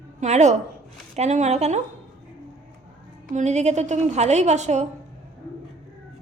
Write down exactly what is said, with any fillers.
মারো কেন মারো কেন? মনিদিকে তো তুমি ভালোই বাসো।